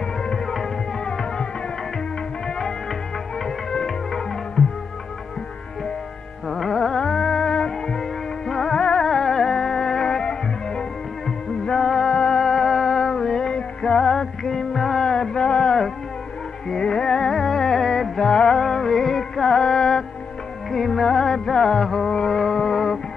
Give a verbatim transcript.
दावे का किनारा हो